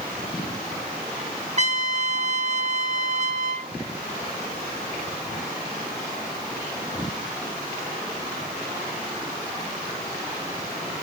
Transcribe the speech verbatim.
(no speech)